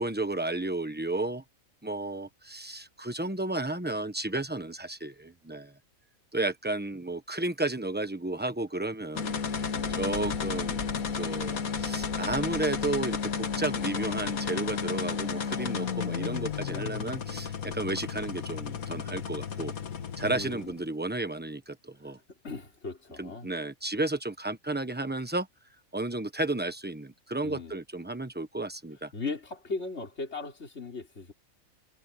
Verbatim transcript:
기본적으로 알리오 올리오 뭐 그 정도만 하면 집에서는 사실 네. 또 약간 뭐 크림까지 넣어 가지고 하고 그러면 쪼끔 또 아무래도 이렇게 복잡 미묘한 재료가 들어가고 뭐 크림 넣고 뭐 이런 것까지 하려면 약간 외식하는 게 좀 더 나을 것 같고 잘하시는 음. 분들이 워낙에 많으니까 또. 근 그렇죠. 네. 집에서 좀 간편하게 하면서 어느 정도 태도 날 수 있는 그런 음. 것들 좀 하면 좋을 것 같습니다. 위에 토핑은 어떻게 따로 쓰시는 게 있으신